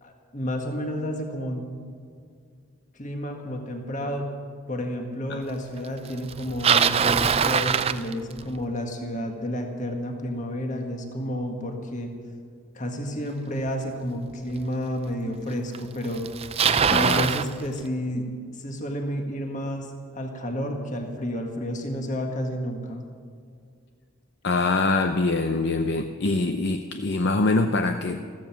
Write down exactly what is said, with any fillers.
Más o menos hace como un clima como templado. Por ejemplo, la ciudad tiene como un apodo que le dicen como la ciudad de la eterna primavera y es como porque casi siempre hace como un clima medio fresco, pero hay veces que sí se suele mi- ir más al calor que al frío. Al frío sí no se va casi nunca. Ah, bien, bien, bien. ¿Y, y, y más o menos para qué?